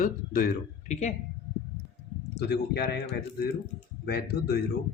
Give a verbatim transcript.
वैद्युत द्वैरों, ठीक है। तो देखो क्या रहेगा वैद्युत द्वैरों, वैद्युत द्वैरों